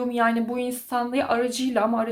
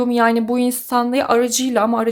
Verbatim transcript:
Yani bu insan aracıyla ama